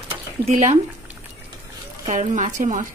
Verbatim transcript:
দিলাম, কারণ মাছে